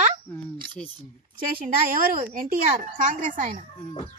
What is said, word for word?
చేసిండా? ఎవరు? ఎన్టీఆర్, కాంగ్రెస్ ఆయన.